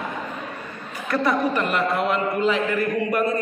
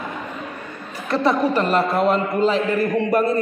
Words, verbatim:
Ketakutanlah kawanku lain dari Humbang ini.